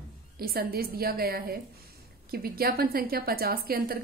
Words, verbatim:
ये संदेश दिया गया है कि विज्ञापन संख्या पचास के अंतर्गत